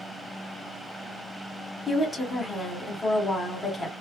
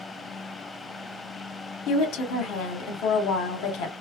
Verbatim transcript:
Hewitt took her hand, and for a while they kept